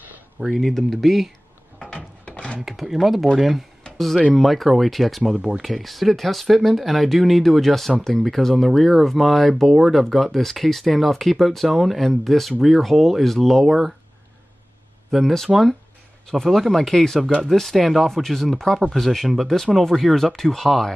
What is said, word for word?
where you need them to be. And you can put your motherboard in. This is a micro A T X motherboard case. I did a test fitment, and I do need to adjust something because on the rear of my board I've got this case standoff keep out zone, and this rear hole is lower than this one. So if I look at my case, I've got this standoff which is in the proper position, but this one over here is up too high.